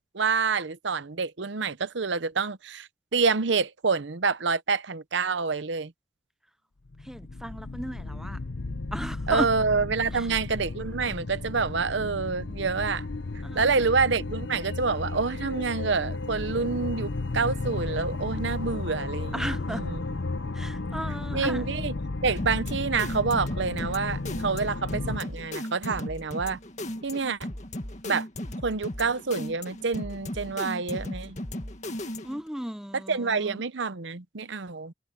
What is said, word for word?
ว่าหรือสอนเด็กรุ่นใหม่ก็คือเราจะต้องเตรียมเหตุผลแบบร้อยแปดพันเก้าเอาไว้เลยเห็นฟังแล้วก็เหนื่อยแล้วอะอ๋อเออเวลาทำงานกับเด็กรุ่นใหม่มันก็จะแบบว่าเออเยอะอะเอแล้วอะไรรู้ว่าอเด็กรุ่นใหม่ก็จะบอกว่าโอ้ยทำงานกับคนรุ่นยุคเก้าศูนย์แล้วโอ้ยน่าเบื่ออะไรอย่างเงี้ยอืม เออจริอ่ะงพี่เด็กบางที่นะเขาบอกเลยนะว่าเขาเวลาเขาไปสมัครงานนะเขาถามเลยนะว่าที่เนี่ยแบบคนยุคเก้าศูนย์เยอะไหมเจนเจนวายเยอะไหมอือหืถ้าเจนวายเยอะอไม่ทำนะไม่เอา